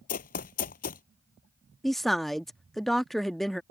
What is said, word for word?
Besides, the doctor had been her